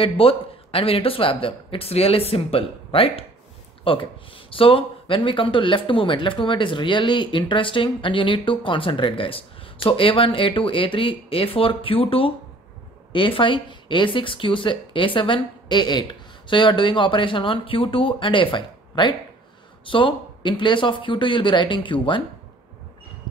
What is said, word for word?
get both and we need to swap them. It's really simple, right? Okay. So when we come to left movement, left movement is really interesting and you need to concentrate, guys. So A one, A two, A three, A four, Q two, A five, A six, Q A seven, A eight. So you are doing operation on Q two and A five, right? So in place of Q two, you'll be writing Q one.